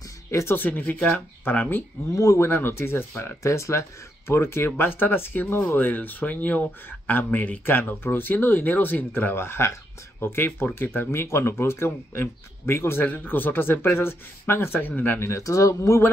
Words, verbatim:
Esto significa para mí muy buenas noticias para Tesla, porque va a estar haciendo lo del sueño americano, produciendo dinero sin trabajar, ¿ok? Porque también cuando produzcan vehículos eléctricos otras empresas van a estar generando dinero. Entonces, muy buena